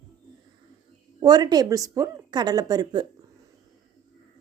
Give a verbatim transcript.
ஒரு table spoon கடலைப்பருப்பு,